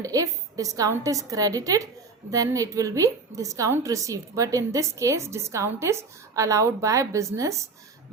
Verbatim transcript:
If discount is credited, then it will be discount received. But in this case, discount is allowed by business